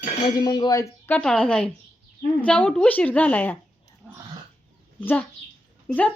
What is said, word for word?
म्हणजे मग वाईज कटाळा जाईल. जा उठ, उशीर झाला या. जा जा